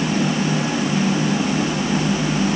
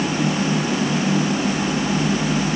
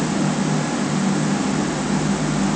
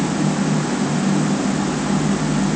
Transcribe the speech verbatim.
(no speech)